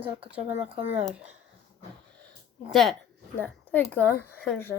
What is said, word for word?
Tylko trzeba na kamerę. D. Na tego, że